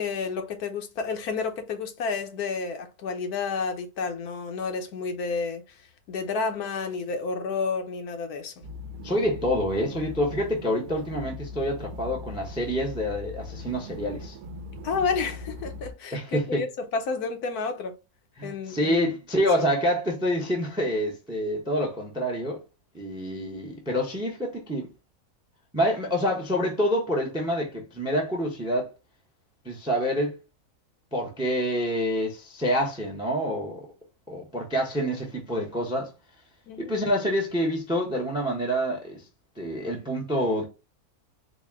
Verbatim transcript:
eh, lo que te gusta, el género que te gusta es de actualidad y tal, no, no eres muy de, de drama, ni de horror, ni nada de eso. Soy de todo, ¿eh? Soy de todo. Fíjate que ahorita últimamente estoy atrapado con las series de asesinos seriales. Ah, vale. Qué curioso, pasas de un tema a otro. En, en Sí, sí, o sea, ficción. acá te estoy diciendo este, todo lo contrario. Y... Pero sí, fíjate que, me- me- o sea, sobre todo por el tema de que pues, me da curiosidad pues, saber por qué se hace, ¿no? O, o por qué hacen ese tipo de cosas. Y Ujú. pues en las series que he visto, de alguna manera, este, el punto